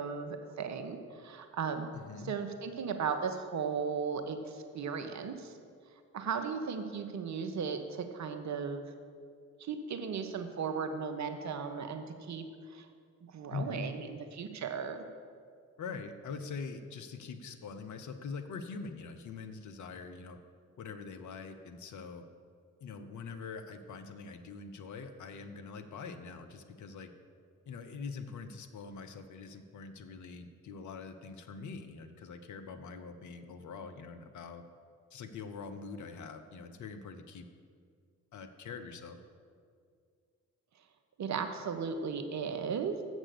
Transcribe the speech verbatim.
of thing. Um, Mhm. so, thinking about this whole experience, how do you think you can use it to kind of keep giving you some forward momentum and to keep Mhm. growing in the future? Right. I would say just to keep spoiling myself because, like, we're human, you know, humans desire, you know, whatever they like. And so, you know, whenever I find something I do enjoy, I am gonna like buy it now just because, like, you know, it is important to spoil myself. It is important to really do a lot of the things for me, you know, because I care about my well being overall, you know, and about just like the overall mood I have. You know, it's very important to keep uh care of yourself. It absolutely is.